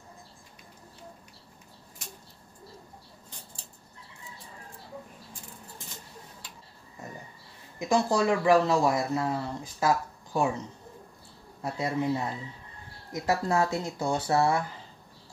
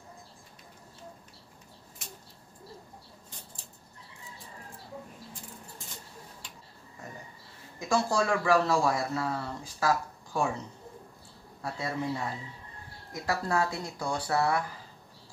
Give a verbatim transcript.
Itong color brown na wire ng stock horn na terminal, itap natin ito sa